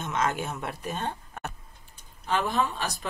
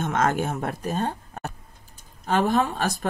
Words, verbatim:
हम आगे हम बढ़ते हैं। अब हम